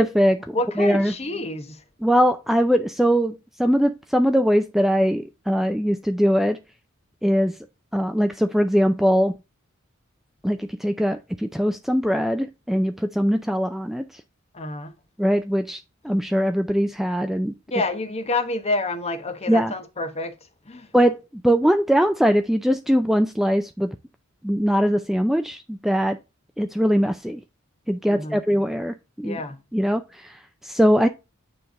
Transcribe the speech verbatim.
specific What kind of where cheese? well, I would so some of the some of the ways that I uh, used to do it is uh, like so for example, like if you take a if you toast some bread and you put some Nutella on it, Uh, right, which I'm sure everybody's had and it, yeah, you you got me there. I'm like, okay, that yeah, sounds perfect. but but one downside if you just do one slice with not as a sandwich that it's really messy. It gets Hmm. everywhere, you, Yeah. you know. So I